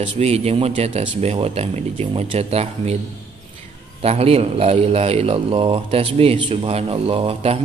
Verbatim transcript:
tasbih jeung maca tasbih wa tahmid jeung maca tahmid tahlil la ilaha illallah tasbih subhanallah tahmid